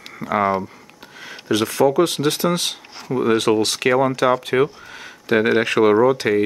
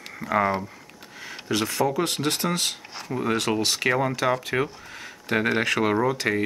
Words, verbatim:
Uh, there's a focus distance. There's a little scale on top too that it actually rotates.